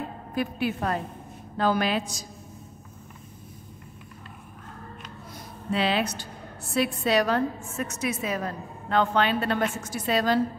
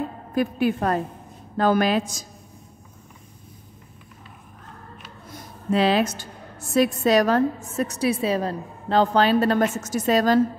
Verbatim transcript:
fifty-five. Now match. Next, six, seven, sixty-seven. Now find the number sixty-seven.